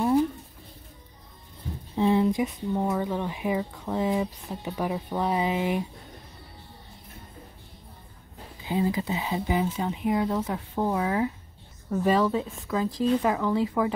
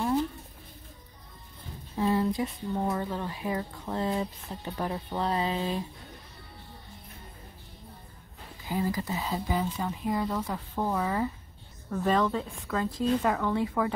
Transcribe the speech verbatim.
And just more little hair clips, like the butterfly. Okay, and I got the headbands down here. Those are four. Velvet scrunchies are only four dollars.